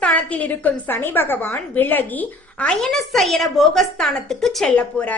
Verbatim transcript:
ஸ்தானத்தில் இருக்கும் சனி பகவான் விலகி அயன சயன போகஸ்தானத்துக்கு செல்ல போறார்.